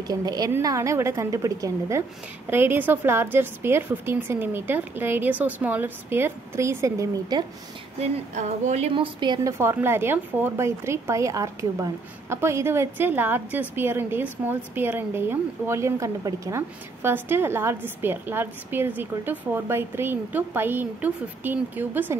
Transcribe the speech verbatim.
എന്നാണ് ഇവിടെ കണ്ടുപിടിക്കേണ്ടത്. Radius of larger sphere fifteen centimetre, radius of smaller sphere three centimetre. Then volume of സ്പിയറിൻ്റെ formula അറിയാം, four by three pi R ക്യൂബാണ്. അപ്പോൾ ഇത് വെച്ച് ലാർജ് സ്പിയറിൻ്റെയും സ്മോൾ സ്പിയറിൻ്റെയും വോള്യൂം കണ്ടുപിടിക്കണം. First large sphere large sphere is equal to four by three into pi into fifteen cube